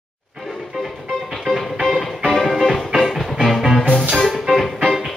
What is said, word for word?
(no speech)